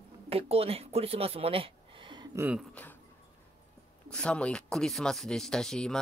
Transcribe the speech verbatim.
結構ね、クリスマスもね、うん、寒いクリスマスでしたし、今